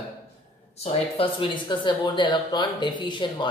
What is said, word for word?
So at first we discussed about the electron deficient model.